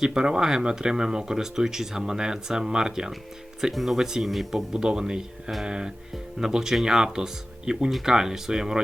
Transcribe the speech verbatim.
Які переваги ми отримаємо, користуючись гаманцем Martian? Це інноваційний, побудований е, на блокчейні Aptos і унікальний в своєму роді